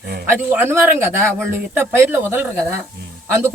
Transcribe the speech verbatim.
అది అనివార్యం కదా, వాళ్ళు ఇట్ట పైర్లో వదలరు కదా, అందుకు